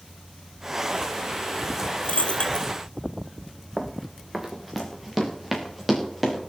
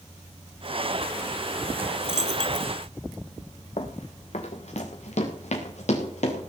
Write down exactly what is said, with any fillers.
(no speech)